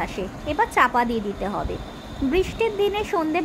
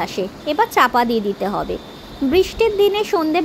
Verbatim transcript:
আসে। এবার চাপা দিয়ে দিতে হবে। বৃষ্টির দিনে সন্ধে